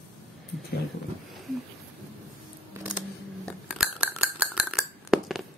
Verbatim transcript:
挺苦的。